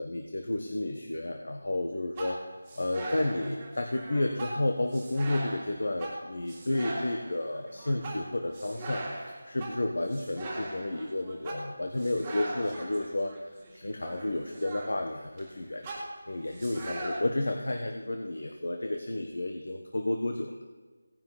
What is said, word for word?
你接触心理学，然后就是说，呃，在你大学毕业之后，包括工作这个阶段，你对这个兴趣或者方向，是不是完全的进行了一个那个完全没有接触的？还是说，平常是有时间的话，你还会去研那个研究一下？我只想看一下，就是说你和这个心理学已经脱钩多久了？